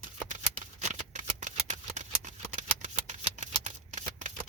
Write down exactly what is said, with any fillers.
(no speech)